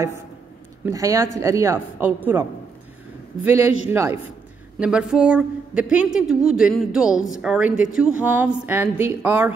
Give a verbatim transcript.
من حياة الأرياف أو القرى. Village life. Number four, the painted wooden dolls are in the two halves and they are